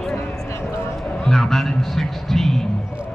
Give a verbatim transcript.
Now batting sixteen.